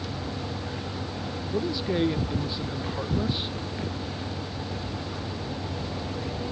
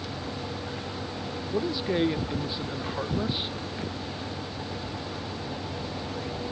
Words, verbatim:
What is gay and innocent and heartless?